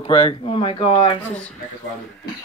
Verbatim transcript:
Greg. Oh my god. It's just...